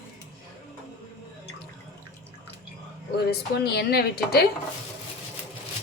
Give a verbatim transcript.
ஒரு ஸ்பூன் எண்ணெய் விட்டுட்டு